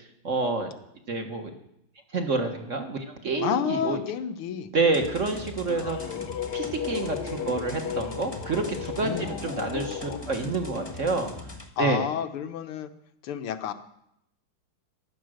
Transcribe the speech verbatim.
어 이제 뭐 닌텐도라든가 뭐 이런 게임기 뭐 아 게임기. 네 그런 식으로 해서 PC 게임 같은 거를 했던 거 그렇게 두 가지로 좀 음. 나눌 수가 있는 것 같아요. 네. 아 그러면은 좀 약간